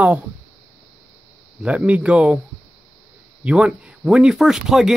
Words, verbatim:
Now, let me go. You want, when you first plug in,